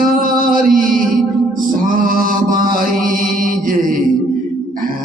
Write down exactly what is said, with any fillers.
সাবাই যে